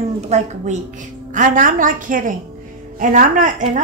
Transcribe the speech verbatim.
like a week. And I'm not kidding. And I'm not, and